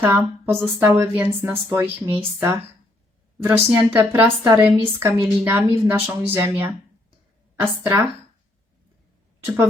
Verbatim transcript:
zwierzęta pozostały więc na swoich miejscach, wrośnięte prastarymi skamielinami w naszą ziemię. A strach? Czy